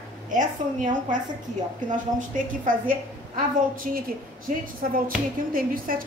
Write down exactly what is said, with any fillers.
essa união com essa aqui, ó. Porque nós vamos ter que fazer a voltinha aqui. Gente, essa voltinha aqui não tem bicho de sete